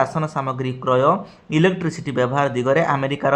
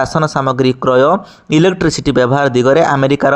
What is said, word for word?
ration सामग्री क्रय electricity व्यवहार दिगरे अमेरिकार